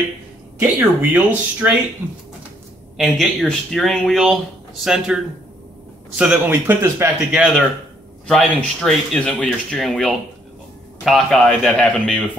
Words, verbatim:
Get your wheels straight and get your steering wheel centered so that when we put this back together, driving straight isn't with your steering wheel cockeyed. That happened to me before.